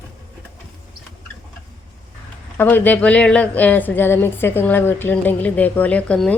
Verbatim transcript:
അപ്പോൾ ഇതേപോലെയുള്ള സുജാത മിക്സൊക്കെ നിങ്ങളെ വീട്ടിലുണ്ടെങ്കിൽ ഇതേപോലെയൊക്കെ ഒന്ന്